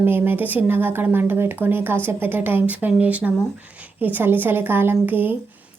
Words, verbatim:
మేమైతే చిన్నగా అక్కడ మంట పెట్టుకొని కాసేపు అయితే టైం స్పెండ్ చేసినాము. ఈ చలి చలి కాలంకి